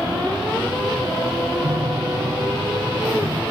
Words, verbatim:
(no speech)